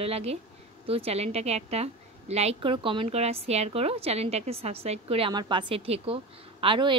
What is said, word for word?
লাগে তো চ্যানেলটাকে একটা লাইক করো, কমেন্ট করো আর শেয়ার করো। চ্যানেলটাকে সাবস্ক্রাইব করে আমার পাশে থেকো। আরও